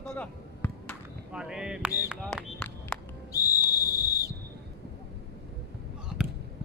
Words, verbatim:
Toca. Vale, bien, Blay.